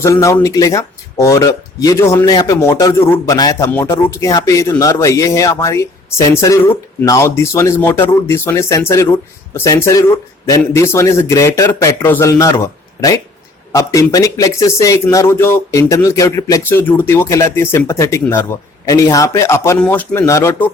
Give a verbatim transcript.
Nerve निकलेगा। और ये जो हमने यहाँ पे मोटर जो रूट बनाया था, मोटर रूट के यहाँ पे ये जो नर्व है ये है हमारी sensory root. Now this one is motor root, this one is sensory root, sensory root, then this one is greater petrosal nerve, right. अब टिम्पेनिक प्लेक्सस से एक नर्व जो इंटरनल कैविटी प्लेक्सस जुड़ती है वो कहलाती है सिंपैथेटिक नर्व। एंड यहाँ पे अपर मोस्ट में नर्व टू